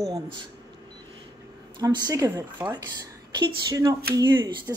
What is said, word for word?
I'm sick of it, folks. Kits should not be used.